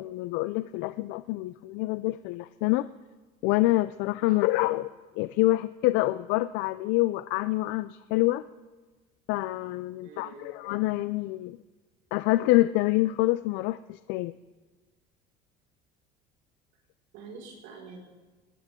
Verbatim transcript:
بقول لك في الاخر بقى كانوا بيخلوني ابدل في الاحسنه، وانا بصراحه ما يعني في واحد كده اجبرت عليه ووقعني وقعه مش حلوه، فمن ساعتها وانا يعني قفلت من التمرين خالص وما روحتش تاني. معلش بقى يعني